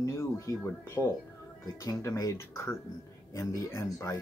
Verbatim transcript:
knew he would pull the Kingdom Age curtain in the end by